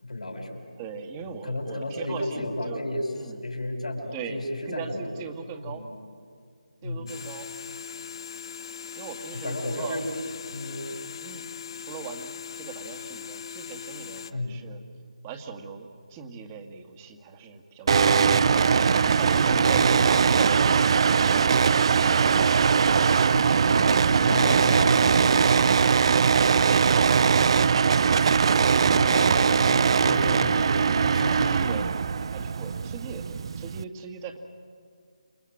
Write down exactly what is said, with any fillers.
不知道为什么。对，因为可能我我的偏好它的这个自由性就度可以嗯，随时暂停，可以对，更加随时暂停自自由度更高自由度更高。因为我平时除了嗯，除了玩这个打僵尸以外，之前前几年我还是玩手游竞技类的游戏还是比较多对，还去过吃鸡也是，吃鸡吃鸡在